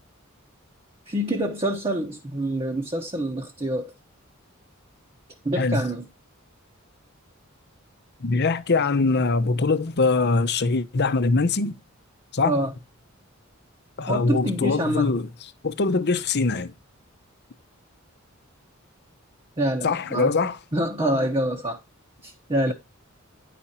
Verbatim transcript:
في كده مسلسل اسمه المسلسل الاختيار، بيحكي حلو. عن ايه؟ بيحكي عن بطولة آه، الشهيد أحمد المنسي، صح؟ اه، آه، هو بطولة الجيش وبطولات عامة. ال... وبطولة الجيش في سيناء يعني. فعلا، صح كده، اه. صح؟ اه، إجابة صح. فعلا.